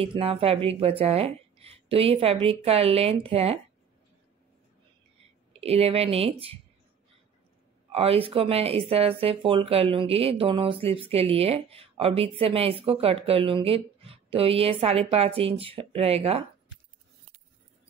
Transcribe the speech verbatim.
इतना फैब्रिक बचा है। तो ये फैब्रिक का लेंथ है इलेवन इंच और इसको मैं इस तरह से फोल्ड कर लूँगी दोनों स्लीव्स के लिए और बीच से मैं इसको कट कर लूँगी। तो ये साढ़े पाँच इंच रहेगा।